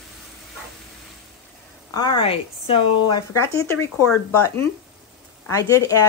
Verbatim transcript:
All right, so I forgot to hit the record button. I did add